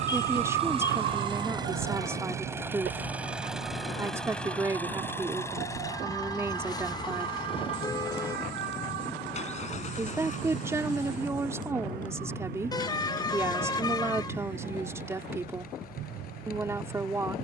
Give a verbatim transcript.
Yet the assurance company may not be satisfied with the proof. I expect the grave will have to be opened and the remains identified. Is that good gentleman of yours home, Missus Kebby? He asked in the loud tones used to deaf people, and went out for a walk